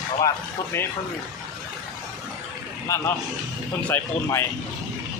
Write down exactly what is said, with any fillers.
เพราะว่าชุดนี้เพิ่งนั่นเนาะเพิ่งใส่ปูนใหม่